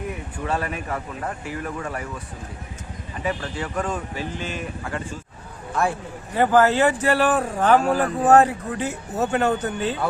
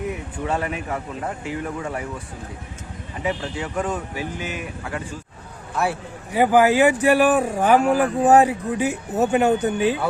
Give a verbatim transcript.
చూడాలనే కాకుండా టీవీలో కూడా లైవ్ వస్తుంది, అంటే ప్రతి ఒక్కరు వెళ్ళి అక్కడ చూసి రేపు అయోధ్యలో రాములకు వారి గుడి ఓపెన్ అవుతుంది.